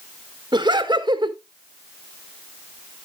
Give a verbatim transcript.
(no speech)